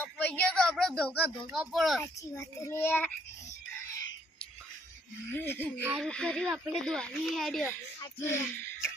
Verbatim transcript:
પૈયા તો આપણે ધોકા ધોકા પડો સાચી વાત લે સારું કર્યું આપણે દોડી હેડ્યો સાચી વાત